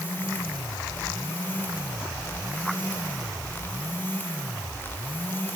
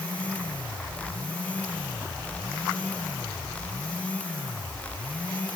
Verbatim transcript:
(no speech)